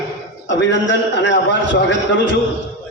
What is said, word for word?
અભિનંદન અને આભાર સ્વાગત કરું છું।